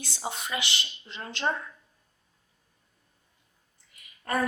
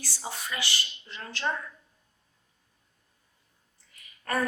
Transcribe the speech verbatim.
piece of fresh ginger and